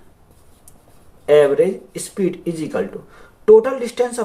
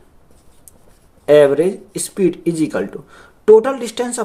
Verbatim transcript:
average speed is equal to total distance